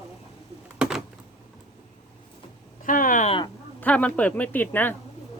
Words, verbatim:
ถ้าถ้ามันเปิดไม่ติดนะ